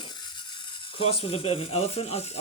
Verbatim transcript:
crossed with a bit of an elephant. I,